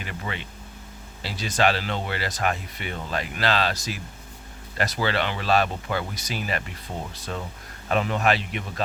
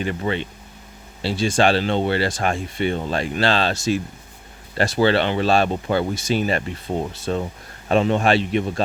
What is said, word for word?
a break, and just out of nowhere, that's how he feel. Like, nah, see, that's where the unreliable part. We've seen that before. So I don't know how you give a guy